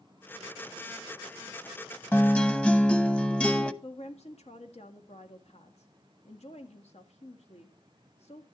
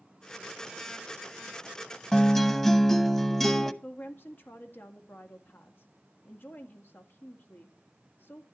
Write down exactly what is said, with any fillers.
So Remsen trotted down the bridle path, enjoying himself hugely. So